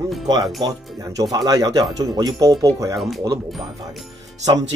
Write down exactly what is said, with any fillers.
咁個人個人做法啦，有啲人話中意我要煲煲佢啊，咁我都冇辦法嘅。甚至